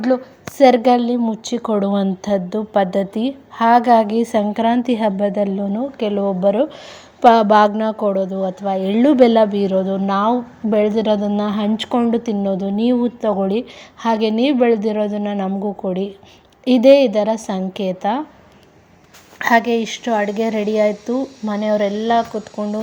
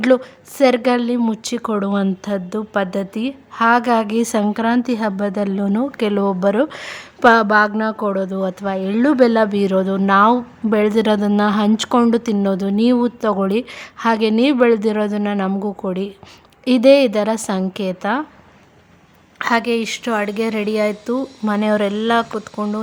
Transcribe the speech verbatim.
ಸೆರಗಲ್ಲಿ ಮುಚ್ಚಿ ಕೊಡುವಂಥದ್ದು ಪದ್ಧತಿ. ಹಾಗಾಗಿ ಸಂಕ್ರಾಂತಿ ಹಬ್ಬದಲ್ಲೂ ಕೆಲವೊಬ್ಬರು ಪ ಬಾಗಿನ ಕೊಡೋದು ಅಥವಾ ಎಳ್ಳು ಬೆಲ್ಲ ಬೀರೋದು, ನಾವು ಬೆಳೆದಿರೋದನ್ನು ಹಂಚ್ಕೊಂಡು ತಿನ್ನೋದು, ನೀವು ತಗೊಳ್ಳಿ ಹಾಗೆ ನೀವು ಬೆಳೆದಿರೋದನ್ನು ನಮಗೂ ಕೊಡಿ, ಇದೇ ಇದರ ಸಂಕೇತ. ಹಾಗೆ ಇಷ್ಟು ಅಡುಗೆ ರೆಡಿ ಆಯಿತು. ಮನೆಯವರೆಲ್ಲ ಕೂತ್ಕೊಂಡು